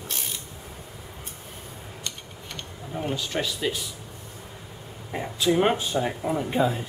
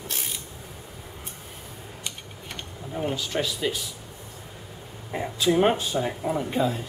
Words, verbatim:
I don't want to stress this out too much, so on it goes.